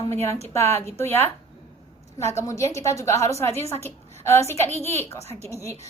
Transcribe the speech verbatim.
menyerang kita gitu ya. Nah, kemudian kita juga harus rajin sakit uh, sikat gigi. Kok sakit gigi?